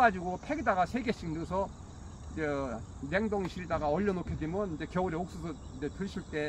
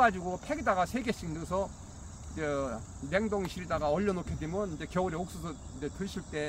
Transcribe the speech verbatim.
가지고 팩에다가 세 개씩 넣어서 이제 냉동실에다가 얼려놓게 되면 이제 겨울에 옥수수 이제 드실 때